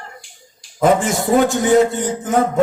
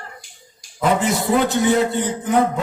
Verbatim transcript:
आप ये सोच लिया कि इतना